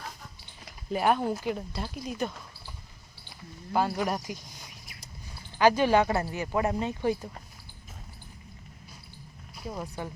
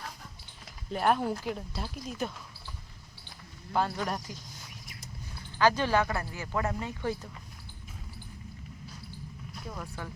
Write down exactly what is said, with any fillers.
લે આ હું ઉકેડો ઢાંકી દીધો પાંદડાથી. આજો લાકડાને વેર પડામ નાખ્યો હોય તો કેવો અસલ